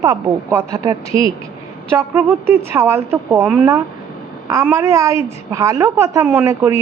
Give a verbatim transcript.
পাবো কথাটা ঠিক, চক্রবর্তী ছাওয়াল তো কম না। আমারে আইজ ভালো কথা মনে করি